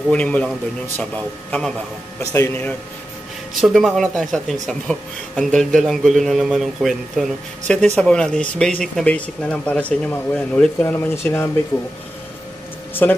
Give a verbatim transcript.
kukunin mo lang doon yung sabaw. Tama ba ako? Basta yun yun. So, dumako na tayo sa ating sabaw. Ang daldal, ang gulo na naman ng kwento, no? So, ating sabaw natin is basic na basic na lang para sa inyo mga kuya. Ulit ko na naman yung sinabi ko. So,